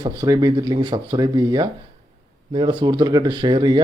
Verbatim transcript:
Subscribe ചെയ്തിട്ടില്ലെങ്കിൽ subscribe ചെയ്യുക, നിങ്ങളുടെ സുഹൃത്തുക്കൾക്കായിട്ട് ഷെയർ ചെയ്യുക.